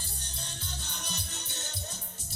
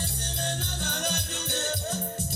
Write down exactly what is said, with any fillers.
(no speech)